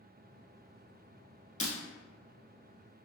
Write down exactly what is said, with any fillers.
(no speech)